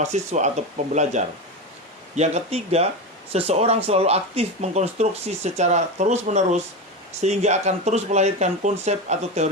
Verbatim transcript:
mahasiswa atau pembelajar. Yang ketiga, seseorang selalu aktif mengkonstruksi secara terus-menerus sehingga akan terus melahirkan konsep atau teori